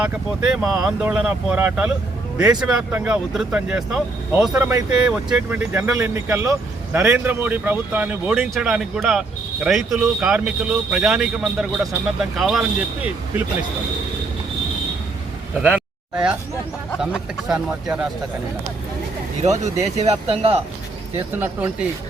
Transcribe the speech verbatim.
కాకపోతే మా ఆందోళన పోరాటాలు దేశవ్యాప్తంగా ఉధృతం చేస్తాం. అవసరమైతే వచ్చేటువంటి జనరల్ ఎన్నికల్లో నరేంద్ర మోడీ ప్రభుత్వాన్ని ఓడించడానికి కూడా రైతులు, కార్మికులు, ప్రజానీకం అందరూ కూడా సన్నద్ధం కావాలని చెప్పి పిలుపునిస్తాం. సంయుక్త కిసాన్ మోర్చా రాష్ట్ర కన్వీనర్ ఈరోజు దేశవ్యాప్తంగా చేస్తున్నటువంటి